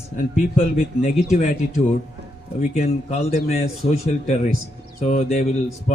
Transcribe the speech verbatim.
And people with negative attitude, we can call them as social terrorists. So they will